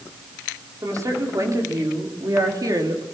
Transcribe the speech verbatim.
From a certain point of view, we are here in the